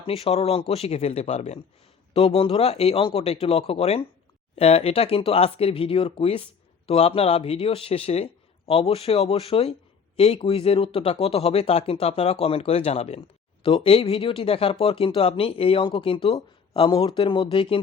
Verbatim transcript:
আপনি সরল অঙ্ক শিখে ফেলতে পারবেন। তো বন্ধুরা এই অঙ্কটা একটু লক্ষ্য করেন, এটা কিন্তু আজকের ভিডিওর কুইজ। তো আপনারা ভিডিওর শেষে অবশ্যই অবশ্যই এই কুইজের উত্তরটা কত হবে তা কিন্তু আপনারা কমেন্ট করে জানাবেন। তো এই ভিডিওটি দেখার পর কিন্তু আপনি এই অঙ্ক কিন্তু মুহূর্তের মধ্যেই কিন্তু